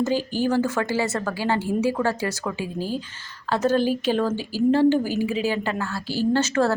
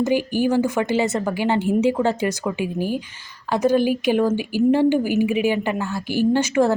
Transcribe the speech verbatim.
ಅಂದರೆ ಈ ಒಂದು ಫರ್ಟಿಲೈಸರ್ ಬಗ್ಗೆ ನಾನು ಹಿಂದೆ ಕೂಡ ತಿಳಿಸ್ಕೊಟ್ಟಿದ್ದೀನಿ. ಅದರಲ್ಲಿ ಕೆಲವೊಂದು ಇನ್ನೊಂದು ಇಂಗ್ರೀಡಿಯೆಂಟನ್ನು ಹಾಕಿ ಇನ್ನಷ್ಟು ಅದನ್ನು